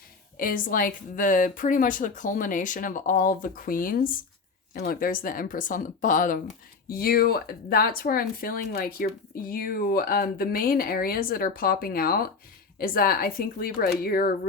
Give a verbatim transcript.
is like the pretty much the culmination of all of the queens. And look, there's the Empress on the bottom. You, that's where I'm feeling like you're, you, um, the main areas that are popping out is that I think Libra, you're